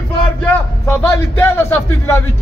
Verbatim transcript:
Βάρδια θα βάλει τέλος αυτή την αδικία.